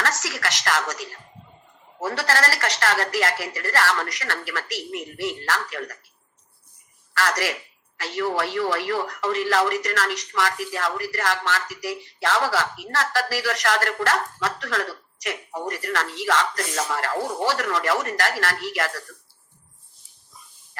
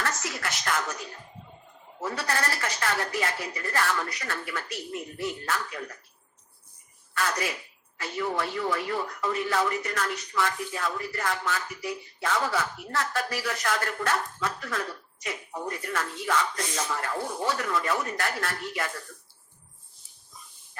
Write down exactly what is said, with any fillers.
ಮನಸ್ಸಿಗೆ ಕಷ್ಟ ಆಗೋದಿಲ್ಲ. ಒಂದು ತರದಲ್ಲಿ ಕಷ್ಟ ಆಗತ್ತೆ. ಯಾಕೆ ಅಂತ ಹೇಳಿದ್ರೆ ಆ ಮನುಷ್ಯ ನಮ್ಗೆ ಮತ್ತೆ ಇನ್ನೂ ಇಲ್ವೇ ಇಲ್ಲ ಅಂತ ಹೇಳುದಕ್ಕೆ. ಆದ್ರೆ ಅಯ್ಯೋ ಅಯ್ಯೋ ಅಯ್ಯೋ ಅವ್ರಿಲ್ಲ, ಅವ್ರಿದ್ರೆ ನಾನು ಇಷ್ಟ ಮಾಡ್ತಿದ್ದೆ, ಅವ್ರಿದ್ರೆ ಹಾಗೆ ಮಾಡ್ತಿದ್ದೆ. ಯಾವಾಗ ಇನ್ನ ಹತ್ತು ಹದಿನೈದು ವರ್ಷ ಆದ್ರೆ ಕೂಡ ಮತ್ತು ಹೇಳುದು, ಛೇ ಅವ್ರಿದ್ರೆ ನಾನು ಈಗ ಆಗ್ತಿರ್ಲಿಲ್ಲ ಮಾರೆ, ಅವ್ರು ಹೋದ್ರು ನೋಡಿ, ಅವರಿಂದಾಗಿ ನಾನು ಹೀಗೆ ಆದದ್ದು.